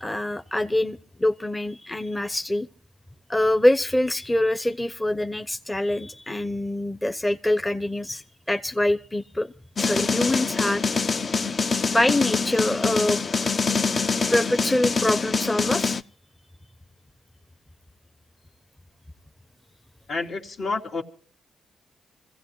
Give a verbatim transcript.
uh, again dopamine and mastery, uh, which fuels curiosity for the next challenge, and the cycle continues. That's why people, sorry, humans are by nature uh, perpetual problem solvers. And it's not